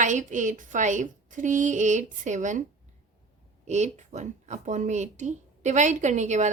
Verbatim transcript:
five eight five three eight seven eight one upon में eighty divide करने के बाद